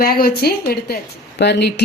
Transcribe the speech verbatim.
வேக வச்சு எடுத்தாச்சு பாருங்க. இட்லி